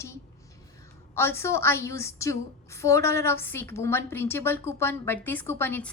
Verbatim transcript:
fifty. Also, I used two four dollar of Seek woman printable coupon, but this coupon is